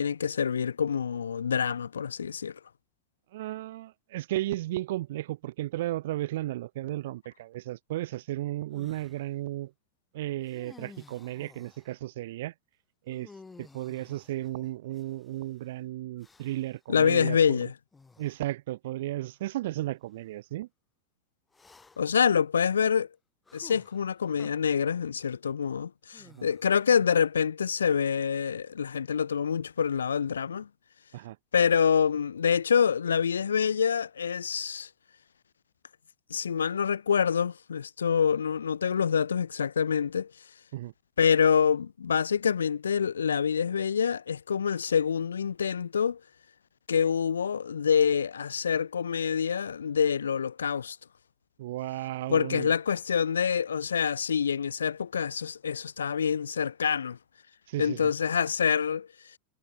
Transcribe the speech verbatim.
tienen que servir como drama, por así decirlo. Ah, es que ahí es bien complejo porque entra otra vez la analogía del rompecabezas. Puedes hacer un- una gran eh, tragicomedia, que en este caso sería, este, podrías hacer un, un- un gran thriller La vida es comedia. po- bella. Exacto, podrías. Eso no es una comedia, ¿sí? O sea, lo puedes ver, sí, es como una comedia negra, en cierto modo. Ajá, Eh, Creo que de repente se ve, la gente lo toma mucho por el lado del drama, ajá. pero mm, de hecho, La vida es bella es, si mal no recuerdo, esto no, no tengo los datos exactamente, Ujú, pero básicamente La vida es bella es como el segundo intento que hubo de hacer comedia del Holocausto. Porque es Wow. la cuestión de, o sea, sí, en esa época eso, eso estaba bien cercano. Sí, sí, sí. Entonces hacer,